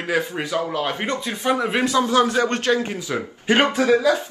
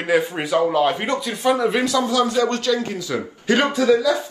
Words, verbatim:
there for his whole life. He looked in front of him, sometimes there was Jenkinson. He looked to the left